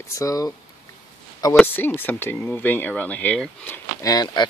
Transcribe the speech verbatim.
So I was seeing something moving around here, and I